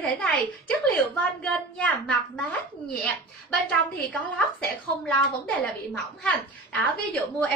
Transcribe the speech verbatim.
Thể này chất liệu vegan nha, mặt mát nhẹ, bên trong thì có lót sẽ không lo vấn đề là bị mỏng ha. Đó, ví dụ mua